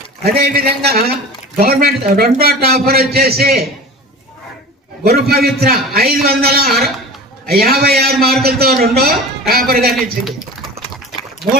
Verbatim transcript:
అదేవిధంగా గవర్నమెంట్ రెండో టాపర్ వచ్చేసి గురు పవిత్ర ఐదు వందల యాభై ఆరు మార్కులతో రెండో టాపర్గా నిలిచింది.